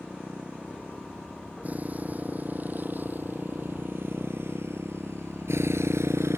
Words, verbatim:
(no speech)